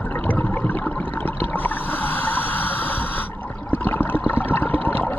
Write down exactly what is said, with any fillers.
(no speech)